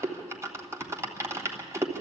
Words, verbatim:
(no speech)